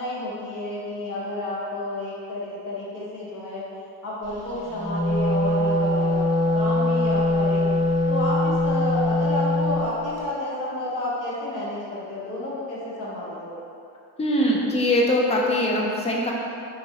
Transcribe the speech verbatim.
ही होती है कि अगर आप एक तरी तरीके से जो है आप उनको भी सँभालें और अ, काम भी आप करें। तो आप इस अ, अगर आपको आपके साथ ऐसा हुआ तो आप कैसे मैनेज करते हो? दोनों को कैसे सँभालते हो? हुँ, ये तो काफ़ी अ, सही कहा